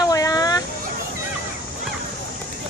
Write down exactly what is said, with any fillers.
回啦。